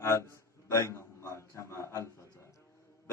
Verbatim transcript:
بينهما كما ألفت